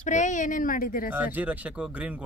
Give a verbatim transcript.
Spray ಏನೇನ್ ಮಾಡಿದ್ದೀರಾ sir? G ರಕ್ಷಕ, ಗ್ರೀನ್